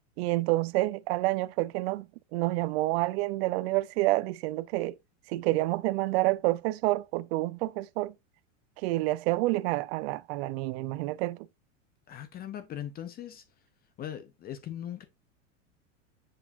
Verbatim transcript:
Y entonces al año fue que nos, nos llamó alguien de la universidad diciendo que si queríamos demandar al profesor, porque hubo un profesor que le hacía bullying a, a la, a la niña, imagínate tú. Ah, caramba, pero entonces, bueno, es que nunca